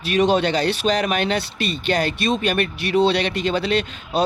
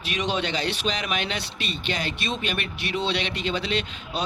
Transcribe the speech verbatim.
zero का हो जाएगा स्क्वायर माइनस टी क्या है क्यूब, यहाँ पे जीरो हो जाएगा टी के बदले और